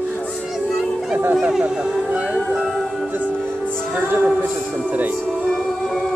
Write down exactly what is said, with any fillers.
Just, they're different pictures from today.